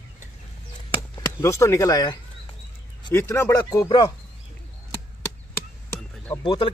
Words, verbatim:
दोस्तों निकल आया है इतना बड़ा कोबरा। अब बोतल